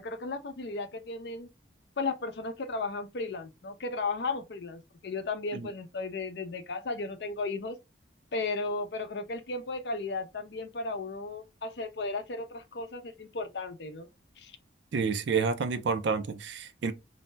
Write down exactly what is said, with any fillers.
Creo que es la facilidad que tienen pues las personas que trabajan freelance, ¿no? Que trabajamos freelance, porque yo también pues estoy de, desde casa, yo no tengo hijos, pero, pero creo que el tiempo de calidad también para uno hacer, poder hacer otras cosas es importante, ¿no? Sí, sí, es bastante importante. Y